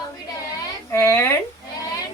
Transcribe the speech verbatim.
confidence and